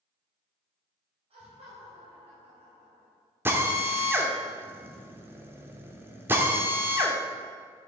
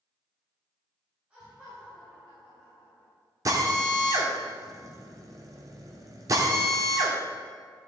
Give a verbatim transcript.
(no speech)